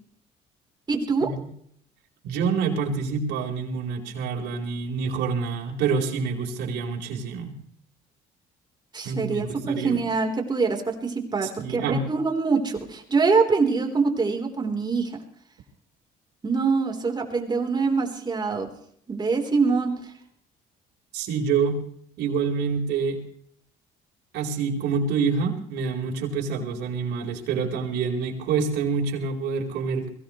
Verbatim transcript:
¿Y tú? Yo no he participado en ninguna charla ni, ni jornada, pero sí me gustaría muchísimo. Me, me Sería súper gustaría. genial que pudieras participar porque Sí, aprende ah, uno mucho. Yo he aprendido, como te digo, por mi hija. No, esto se aprende uno demasiado. ¿Ves, Simón? sí, yo igualmente, así como tu hija, me da mucho pesar los animales, pero también me cuesta mucho no poder comer